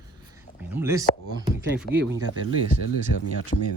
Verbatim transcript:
Man, them lists, boy. You can't forget when you got that list. That list helped me out tremendously.